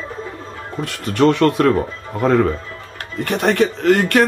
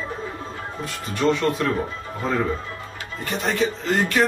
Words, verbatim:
これちょっと上昇すれば上がれるべ。いけたいけいけ